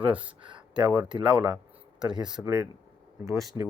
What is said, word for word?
रस त्यावरती लावला तर हे सगळे दोष निघून